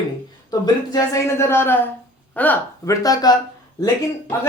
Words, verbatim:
नहीं, तो वृत्त जैसा ही नजर आ रहा है है ना, वृत्ताकार। लेकिन अगर